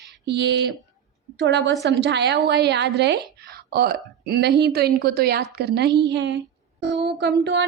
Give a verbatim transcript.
ये थोड़ा बहुत समझाया हुआ याद रहे, और नहीं तो इनको तो याद करना ही है। तो कम टू आवर